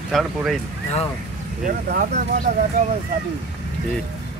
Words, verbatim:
चांदपुर हां ये दादा वाला गाता है शादी ठीक।